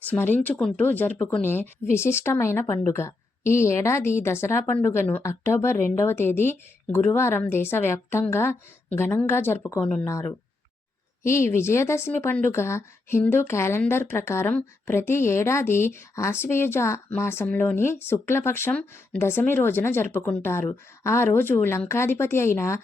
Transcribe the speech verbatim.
స్మరించుకుంటూ జరుపుకునే విశిష్టమైన పండుగ. ఈ ఏడాది దసరా పండుగను అక్టోబర్ రెండవ తేదీ గురువారం దేశవ్యాప్తంగా ఘనంగా జరుపుకోనున్నారు. ఈ విజయదశమి పండుగ హిందూ క్యాలెండర్ ప్రకారం ప్రతి ఏడాది ఆశ్వయుజ మాసంలోని శుక్లపక్షం దశమి రోజున జరుపుకుంటారు. ఆ రోజు లంకాధిపతి అయిన